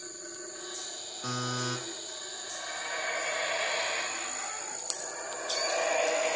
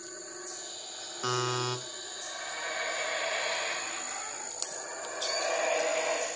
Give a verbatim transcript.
(no speech)